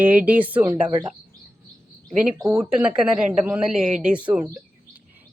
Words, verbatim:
ലേഡീസും ഉണ്ട് അവിടെ. ഇവന് കൂട്ട് നിൽക്കുന്ന രണ്ട് മൂന്ന് ലേഡീസും ഉണ്ട്.